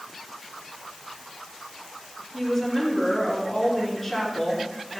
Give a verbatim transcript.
He was a member of Albany Chapel